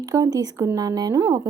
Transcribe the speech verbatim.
Sweet corn తీసుకున్నాను నేను. ఒక